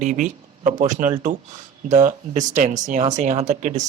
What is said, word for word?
D B proportional to the distance, यहाँ से यहाँ तक के